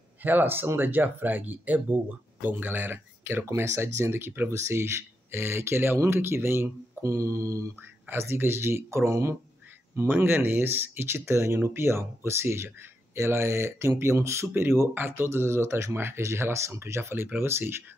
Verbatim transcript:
Relação da diafragma é boa? Bom, galera, quero começar dizendo aqui para vocês é, que ela é a única que vem com as ligas de cromo, manganês e titânio no peão, ou seja, ela é, tem um peão superior a todas as outras marcas de relação que eu já falei para vocês.